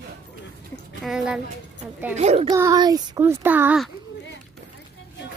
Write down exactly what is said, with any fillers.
Hello guys, kumusta?